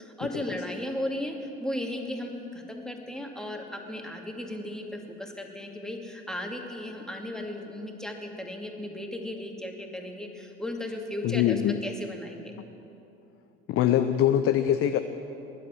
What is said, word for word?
और जो लड़ाइयाँ हो रही हैं, वो यही कि हम ख़त्म करते हैं और अपने आगे की ज़िंदगी पे फ़ोकस करते हैं कि भई आगे की हम आने वाले में क्या-क्या करेंगे, अपनी बेटी के लिए क्या-क्या करेंगे, उनका जो फ्यूचर है जी, उसका जी। कैसे बनाएँगे। मतलब दोनों तरीके से एक